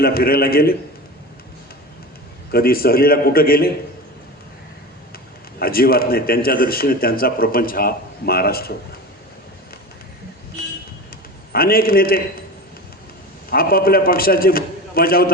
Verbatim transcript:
फिरायला गेले, कधी सहलीला कुठं गेले? अजिबात नाही. त्यांच्या दृष्टीने त्यांचा प्रपंच हा महाराष्ट्र होता. अनेक नेते आपापल्या पक्षाचे बजावतात.